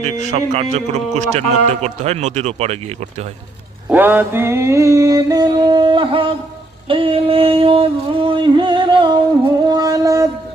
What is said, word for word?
সব কার্যক্রম কুষ্টিয়ার মধ্যে করতে হয়, নদীর ওপারে গিয়ে করতে হয়।